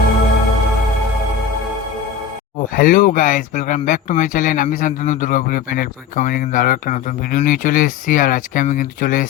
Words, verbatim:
O hello guys, welcome back to my channel. আমি শান্তনু দুর্গাপুরের panel পরীক্ষা মানে কিন্তু আরও একটা নতুন ভিডিও নিয়ে চলে এসেছি। আর আজকে আমি কিন্তু চলে